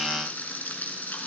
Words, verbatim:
(no speech)